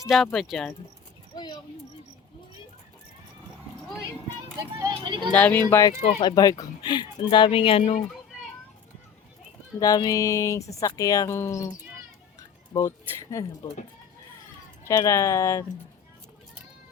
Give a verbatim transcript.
Isda ba dyan? Ang daming barko. Ay, barko. Ang daming ano. Ang daming sasakyang boat. Boat. Charan.